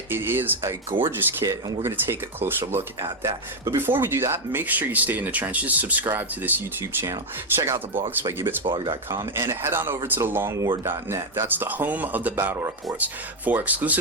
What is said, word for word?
It is a gorgeous kit, and we're going to take a closer look at that. But before we do that, make sure you stay in the trenches, subscribe to this YouTube channel, check out the blog, spikey bits blog dot com, and head on over to the long war dot net. That's the home of the battle reports for exclusive